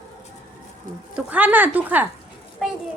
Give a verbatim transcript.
तू खा ना, तू खा.